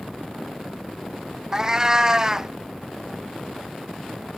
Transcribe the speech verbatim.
(no speech)